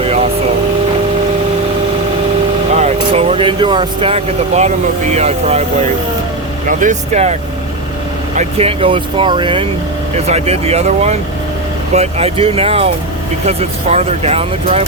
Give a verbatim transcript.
Awesome. Alright, so we're going to do our stack at the bottom of the uh, driveway. Now this stack, I can't go as far in as I did the other one, but I do now because it's farther down the driveway.